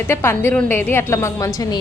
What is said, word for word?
అయితే పందిరి ఉండేది, అట్లా మాకు మంచిగా